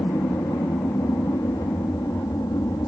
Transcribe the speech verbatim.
(no speech)